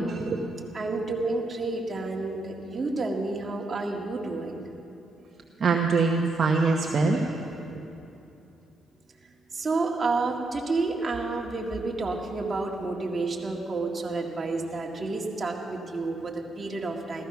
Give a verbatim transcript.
I'm doing great, and you tell me, how are you doing? I'm doing fine as well. So, uh, today uh, we will be talking about motivational quotes or advice that really stuck with you for the period of time.